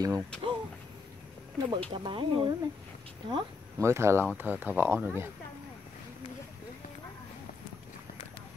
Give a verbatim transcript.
không? Nó bự chà bá luôn nè. Đó. Mới thờ lâu thờ thờ vỏ rồi kìa.